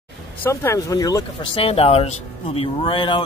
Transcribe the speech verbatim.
Sometimes when you're looking for sand dollars, they'll be right out